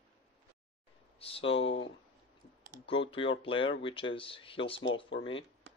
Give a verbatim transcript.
So go to your player, which is heal small for me,